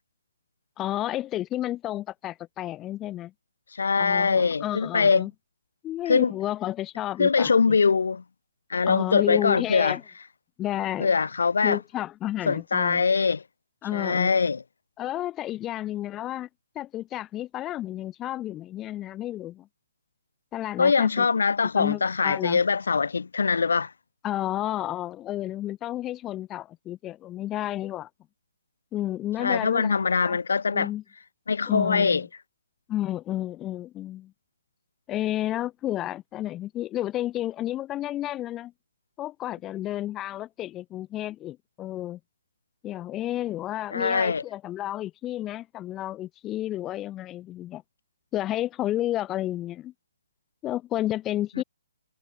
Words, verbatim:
อ๋อไอ้ตึกที่มันทรงแปลกๆแปลกๆนั่นใช่ไหมใช่อ๋ออ๋อขึ้นไปอ๋ออ๋อไม่ขึ้นรู้ว่าเขาจะชอบหขึ้นไปรือเปล่าสิชมวิวอ่าอ๋อลองจดไว้อยู่กรุงเทก่อนเผื่อพได้เผื่อเขาแบบรูฟท็อปมหานสนใจครเออใช่เออเออแต่อีกอย่างหนึ่งนะว่าจตุจักรนี่ฝรั่งมันยังชอบอยู่ไหมเนี่ยนะไม่รู้ตลาดนัดจก็ยังชตุจักรอบนะแต่ของจะขายจะอ๋อเหรอ เยอะแบบเสาร์อาทิตย์เท่านั้นหรือเปล่าอ๋ออ๋อเออนะมันต้องให้ชนเสาร์อาทิตย์เดี๋ยวไม่ได้นี่หว่าอืมไม่ใช่เป็นไรไม่เป็นไรถ้าวันธรรมดามันก็จะแบบอืมไม่อืมค่อยอืมอืมอืมอืมเออแล้วเผื่อแต่ไหนที่หรือแต่จริงๆอันนี้มันก็แน่นๆแล้วนะเพราะกว่าจะเดินทางรถติดในกรุงเทพอีกเออเดี๋ยวเอ๊ะหรือว่าใช่มีอะไรเผื่อสำรองอีกที่ไหมสำรองอีกที่หรือว่ายังไงดีเนี่ยเผื่อให้เขาเลือกอะไรอย่างเงี้ยเราควรจะเป็นที่